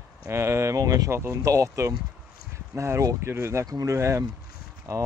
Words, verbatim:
Eh, många tjatar om datum. När åker du? När kommer du hem? Ja,